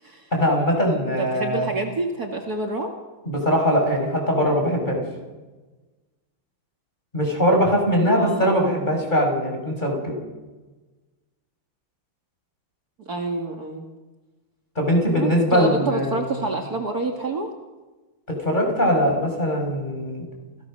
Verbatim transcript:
انا عامة انت بتحب آه، الحاجات دي؟ بتحب افلام الرعب؟ بصراحة لا، يعني حتى بره ما بحبهاش. مش حوار بخاف منها، بس انا اه. ما بحبهاش فعلا يعني بدون سبب كده. ايوه ايوه. طب انت طب انت بالنسبة طب انت ما ل... اتفرجتش على افلام قريب حلوه؟ اتفرجت على مثلا